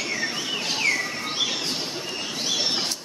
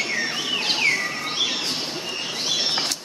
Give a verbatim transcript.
(no speech)